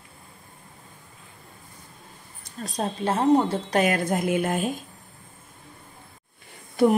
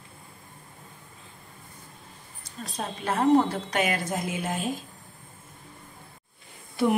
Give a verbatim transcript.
असा आपला हा मोदक तयार झालेला आहे.